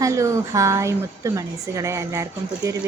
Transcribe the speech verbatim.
hello hi മുത്തു മണീസുകളെ, എല്ലാവർക്കും പുതിയൊരു